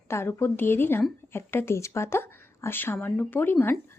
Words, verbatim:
তার উপর দিয়ে দিলাম একটা তেজপাতা আর সামান্য পরিমাণ